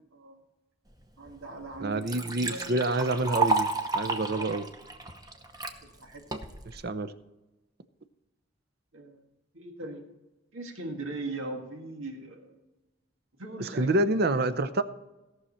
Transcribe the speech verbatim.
عندي على انا عندي دي دي اكسبيرينس، انا عايز اعملها قوي، دي عايز اجربها قوي، حته. نفسي اعملها. في تاني، في اسكندريه، وفي وفي بورسعيد. اسكندريه دي انا انت رحتها؟